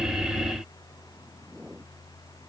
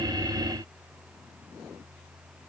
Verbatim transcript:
(no speech)